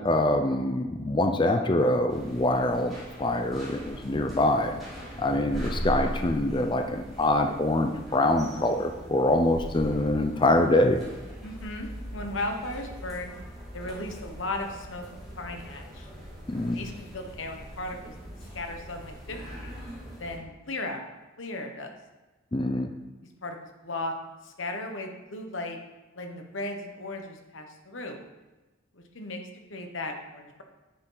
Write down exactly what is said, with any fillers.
Um, once after a wildfire that was nearby, I mean, the sky turned uh, like an odd orange-brown color for almost an entire day. Mm-hmm. When wildfires burn, they release a lot of smoke and fine ash. Mm-hmm. These can fill the air with particles that scatter sunlight quickly, then clear out, clear air does. Mm-hmm. These particles block, scatter away the blue light, letting the reds and oranges pass through, which can mix to create that orange